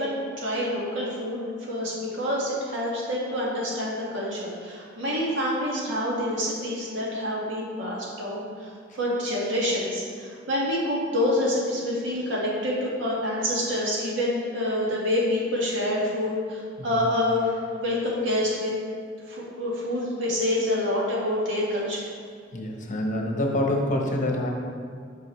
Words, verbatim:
try local food first because it helps them to understand the culture. Many families have the recipes that have been passed down for generations. When we cook those recipes, we feel connected to our ancestors, even uh, the way people shared food uh, or welcome guests with fo- food says a lot about their culture. Yes, and another part of culture that I